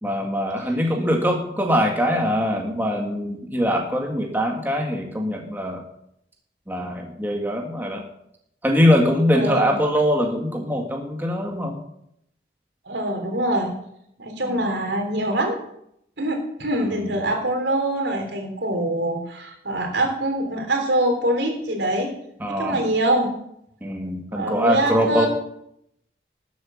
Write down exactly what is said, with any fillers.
mà mà hình như cũng được có có vài cái à, mà Hy Lạp có đến mười tám cái thì công nhận là là ghê gớm rồi đó. Hình như là cũng đền thờ Ồ, Apollo là cũng cũng một trong những cái đó đúng không? ờ, đúng rồi. Nói chung là nhiều lắm. Đền thờ Apollo rồi thành cổ uh, Acropolis gì đấy. Nói chung là Ờ, nhiều. ừ, thành cổ À, với uh, thưa Acropolis.